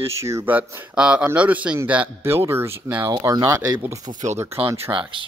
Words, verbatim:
issue, but uh, I'm noticing that builders now are not able to fulfill their contracts.